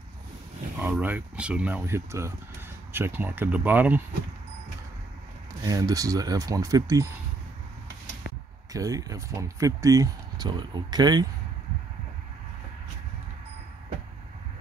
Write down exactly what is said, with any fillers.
All right, so now we hit the check mark at the bottom, and this is a F one fifty. Okay, F one fifty, tell it okay.